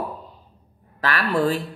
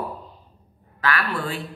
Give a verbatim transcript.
tám mươi